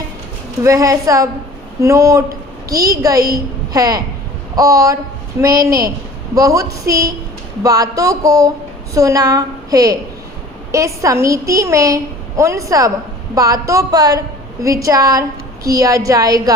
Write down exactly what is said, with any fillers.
वह सब नोट की गई है और मैंने बहुत सी बातों को सुना है। इस समिति में उन सब बातों पर विचार किया जाएगा।